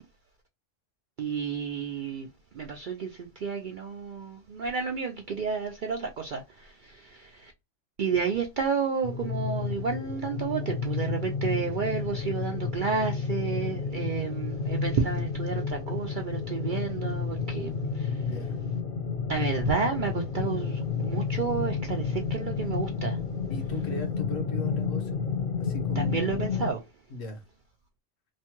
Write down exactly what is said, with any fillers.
Y me pasó que sentía que no, no era lo mío, que quería hacer otra cosa. Y de ahí he estado como igual dando botes, pues de repente vuelvo, sigo dando clases, eh, he pensado en estudiar otra cosa, pero estoy viendo, porque Ya. la verdad me ha costado mucho esclarecer qué es lo que me gusta. ¿Y tú crear tu propio negocio? Así También lo he como... pensado. Ya.